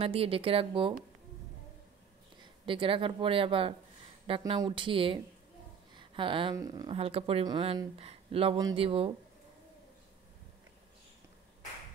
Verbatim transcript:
দিয়ে ঢেকে রাখবো। ঢেকে রাখার পরে আবার ঢাকনা উঠিয়ে হালকা পরিমাণ লবণ দিব।